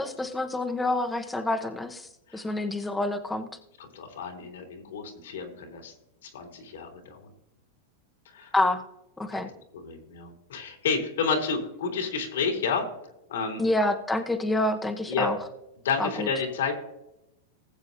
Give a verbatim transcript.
ist, bis man so 'n höherer Rechtsanwalt dann ist, bis man in diese Rolle kommt? Kommt drauf an, in der in großen Firmen kann das zwanzig Jahre dauern. Ah, okay. Ja. Hey, hör mal zu, gutes Gespräch, ja? Ähm, Ja, danke dir, denke ich ja, auch. War danke für gut. deine Zeit.